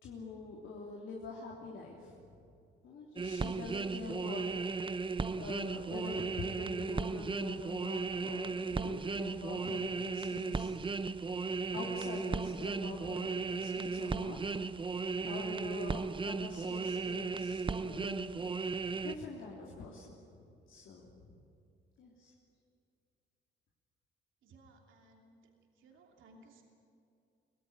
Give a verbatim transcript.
to uh, live a happy life. You know, just whatever we have got, whatever whatever we have got outside of your pockets, and uh, you are a certain different kind of person. So yes. Yeah, and you know, thank you